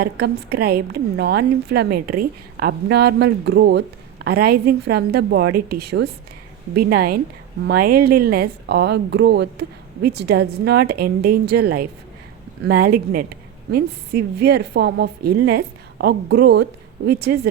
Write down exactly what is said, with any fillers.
circumscribed non-inflammatory abnormal growth arising from the body tissues, benign mild illness or growth which does not endanger life. Malignant means severe form of illness or growth which is